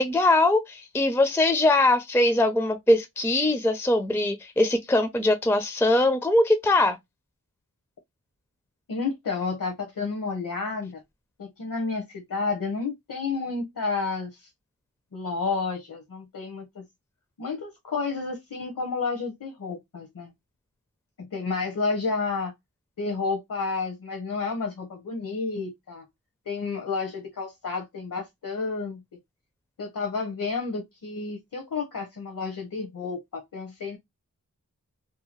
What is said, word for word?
Legal. E você já fez alguma pesquisa sobre esse campo de atuação? Como que tá? Então, eu estava dando uma olhada, e aqui na minha cidade não tem muitas lojas, não tem muitas, muitas coisas assim como lojas de roupas, né? Tem mais loja de roupas, mas não é umas roupas bonitas. Tem loja de calçado, tem bastante. Eu estava vendo que se eu colocasse uma loja de roupa, pensei